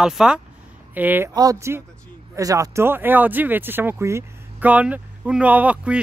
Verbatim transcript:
Alfa e oggi esatto e oggi invece siamo qui con un nuovo acquisto.